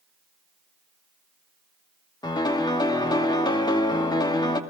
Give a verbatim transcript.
(no speech)